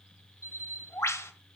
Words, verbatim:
(no speech)